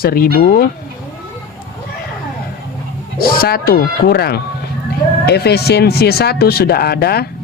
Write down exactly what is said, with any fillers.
seribu satu kurang efisiensi satu sudah ada,